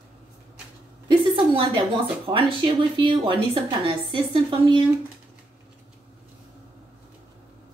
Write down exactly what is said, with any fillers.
This is someone that wants a partnership with you or needs some kind of assistance from you.